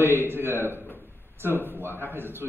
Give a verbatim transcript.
对这个政府啊，他开始注意。